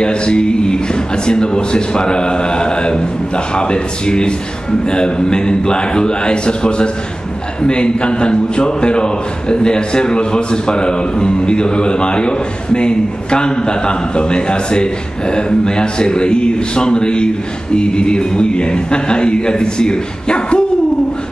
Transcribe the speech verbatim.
Y haciendo voces para uh, The Hobbit series, uh, Men in Black, esas cosas me encantan mucho, pero de hacer las voces para un videojuego de Mario me encanta tanto, me hace, uh, me hace reír, sonreír y vivir muy bien y decir ¡Yahoo!